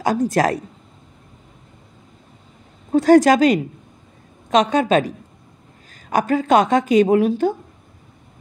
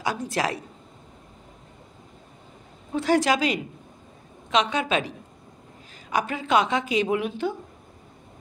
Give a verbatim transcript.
আমি যাই। কোথায় যাবেন? কাকার বাড়ি। আপনার কাকা কে বলুন তো?